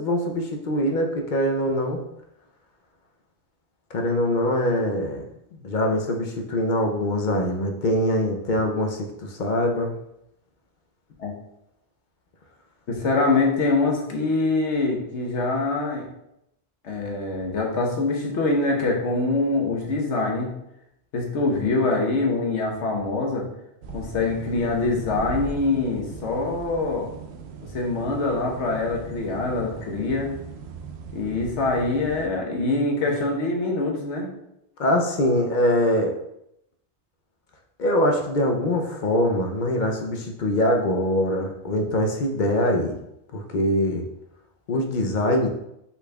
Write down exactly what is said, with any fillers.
vão substituir, né? Porque querendo ou não, querendo ou não, é. Já vem substituindo algumas aí, mas tem, aí- tem algumas assim que tu saiba. Sinceramente, tem umas que, que já é, já está substituindo, né? Que é como os design. Não sei se tu viu aí, uma I A famosa consegue criar design só você manda lá para ela criar, ela cria. E isso aí é e em questão de minutos, né? Assim, é, eu acho que de alguma forma não irá substituir agora, ou então essa ideia aí, porque os design